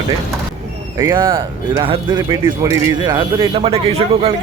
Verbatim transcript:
અહીંયા રાહત દરે પેટીસ મળી રહી છે. રાહત દરે એટલા માટે કહી શકો કારણ કે